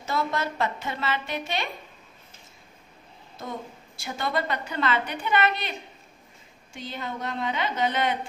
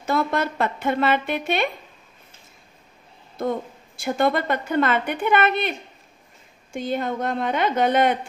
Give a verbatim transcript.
छतों पर पत्थर मारते थे। तो छतों पर पत्थर मारते थे राहगीर, तो ये होगा हमारा गलत।